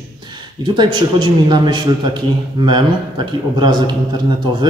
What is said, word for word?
I tutaj przychodzi mi na myśl taki mem, taki obrazek internetowy,